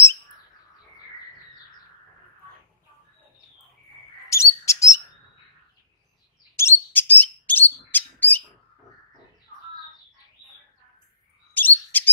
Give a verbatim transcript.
(no speech)